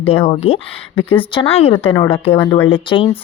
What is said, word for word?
ಹೋಗಿ, ಬಿಕಾಸ್ ಚೆನ್ನಾಗಿರುತ್ತೆ ನೋಡೋಕ್ಕೆ. ಒಂದು ಒಳ್ಳೆ ಚೈನ್ಸ್